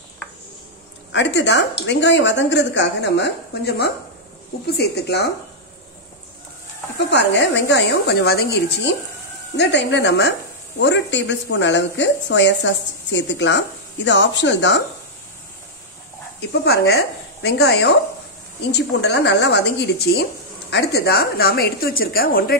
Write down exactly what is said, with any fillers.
அடுத்ததா வெங்காயம் வதங்குறதுக்காக நம்ம கொஞ்சமா உப்பு சேர்த்துக்கலாம். இப்ப பாருங்க வெங்காயம் கொஞ்சம் வதங்கிடுச்சு. இந்த டைம்ல நம்ம ஒரு டேபிள் ஸ்பூன் அளவுக்கு சோயா சாஸ் சேர்த்துக்கலாம். இது ஆப்ஷனல் தான். இப்ப பாருங்க வெங்காயம் இஞ்சி பூண்டெல்லாம் நல்லா வதங்கிடுச்சு. அடுத்ததா நாம எடுத்து வச்சிருக்க ஒன்றரை